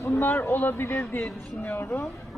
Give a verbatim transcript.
Bunlar olabilir diye düşünüyorum.